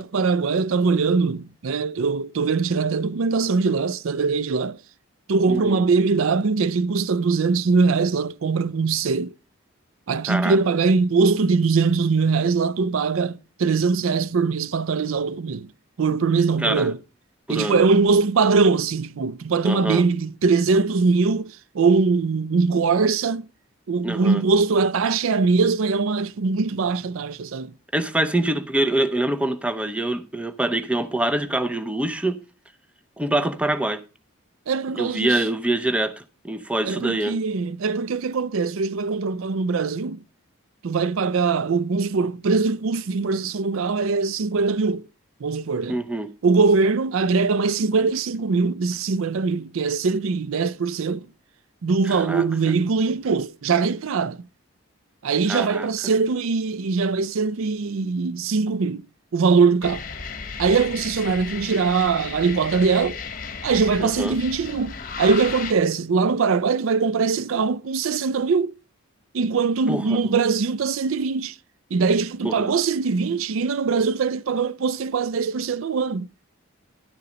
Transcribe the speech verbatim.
do Paraguai, eu tava olhando, né? Eu tô vendo tirar até documentação de lá, cidadania de lá. Tu compra uma Uhum. B M W que aqui custa duzentos mil reais, lá tu compra com cem. Aqui tu ia Caraca. pagar imposto de duzentos mil reais, lá tu paga trezentos reais por mês para atualizar o documento. Por, por mês não, por Cara, ano. E, por tipo, é ano. um imposto padrão, assim, tipo, tu pode ter uma Aham. B M de trezentos mil ou um, um Corsa, o, o Aham. imposto, a taxa é a mesma e é uma, tipo, muito baixa a taxa, sabe? Isso faz sentido, porque eu, eu lembro quando eu tava ali, eu, eu reparei que tem uma porrada de carro de luxo com placa do Paraguai. É por Eu causa via, disso. eu via direto em Foz É isso daí. porque, é porque o que acontece? Hoje tu vai comprar um carro no Brasil, tu vai pagar, o- vamos supor, o preço de custo de importação do carro é cinquenta mil, vamos supor, né? Uhum. O governo agrega mais cinquenta e cinco mil desses cinquenta mil, que é cento e dez por cento do valor do Caraca. veículo em imposto, já na entrada. Aí já vai para Caraca. cento e, e já vai cento e cinco mil o valor do carro. Aí a concessionária tem que tirar a alíquota dela, aí já vai para cento e Aham. vinte mil. Aí o que acontece? Lá no Paraguai, tu vai comprar esse carro com sessenta mil, enquanto Porra. no Brasil tá cento e vinte. E daí, tipo, tu Porra. pagou cento e vinte e ainda no Brasil tu vai ter que pagar um imposto que é quase dez por cento ao ano.